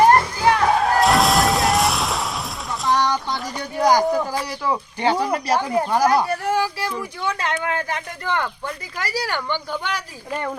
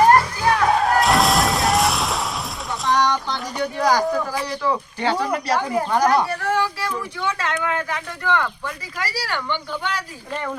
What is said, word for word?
બાપા પાડી દેજો આસ્તે ચલાવીએ તો ટેશન ને બે તો નિખાડે હો કે હું જો ડ્રાઈવર હતા તો જો પલટી ખાઈ દે ને મને ખબર હતી